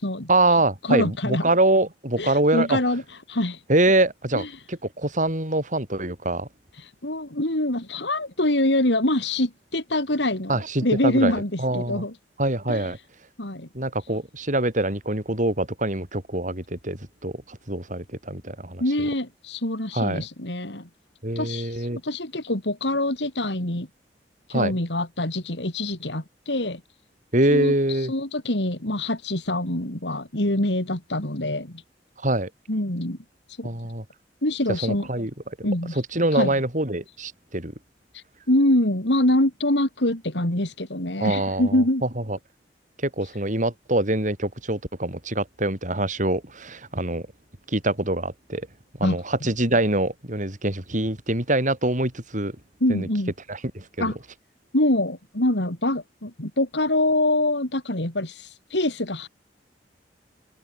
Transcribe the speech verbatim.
の、ああ、はい。頃から、ボカロ、ボカロをやられ、あ、ボカロ、はい。ええあ、じゃあ結構古参のファンというか、うん、うん、まあファンというよりは、まあ知ってたぐらいあ、の知っレベてたぐらいで。ルなんでああ、すけど、はいはいはい。はい。なんかこう、調べたらニコニコ動画とかにも曲を上げてて、ずっと活動されてたみたいな話を。ね、そうらしいではい。すね。私、ええ私は結構ボカロ自体にはい。興味があった時期が一時期あって、その、そのええ時に、まあ、ハチさんは有名だったので、はい。うん、そ、ああ、むしじゃあそのろその、界隈では、うん、そっちの名はい。前の方で知ってる。うん、まあ、なんとなくって感じですけどあね。あ、ははは。結構その今とは全然曲調とかも違ったよみたいな話を、あの、聞いたことがあって、ああ、の、はちじ台の米津玄師を聞いてみたいなと思いつつ、うん全然聞けうん。てないんですけあ、ど。もう、なんだろう、バ、ボカロだからやっぱりスペースが